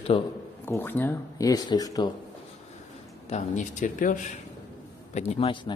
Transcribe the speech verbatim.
Что кухня, если что, там не втерпешь, поднимайся на